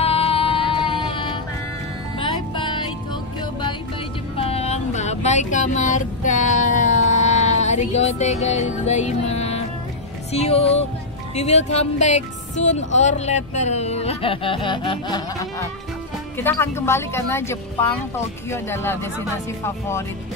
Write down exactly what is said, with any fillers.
Bye bye Tokyo, bye bye Jepang, bye bye Kamarta. Arigatou gozaimasu. See you. We will come back soon or later. Kita akan kembali karena Jepang, Tokyo adalah destinasi favorit